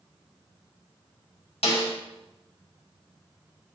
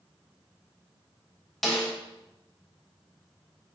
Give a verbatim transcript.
(no speech)